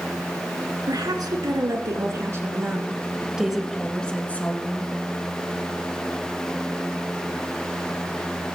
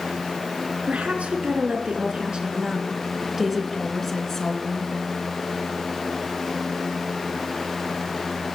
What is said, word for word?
Perhaps we'd better let the old household know, Daisy Palmer said sullenly.